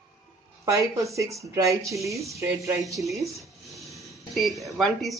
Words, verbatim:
five or six dry chilies, red dry chilies, one teaspoon